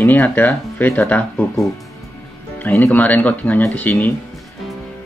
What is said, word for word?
Ini ada v data buku. Nah, ini kemarin codingannya di sini.